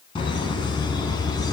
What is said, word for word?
(no speech)